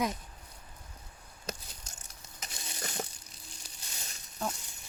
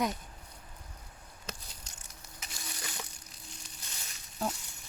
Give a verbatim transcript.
ใช่เอา